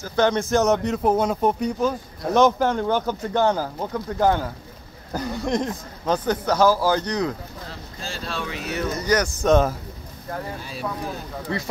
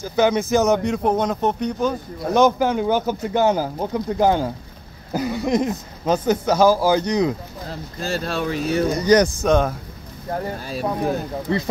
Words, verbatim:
The family, see all our beautiful, wonderful people. Hello, family. Welcome to Ghana. Welcome to Ghana. My sister, how are you? I'm good. How are you? Yes, uh, I am good. We